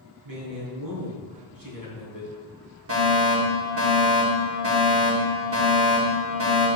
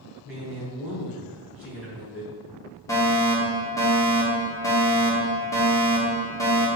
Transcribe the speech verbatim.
Bene, uno, ci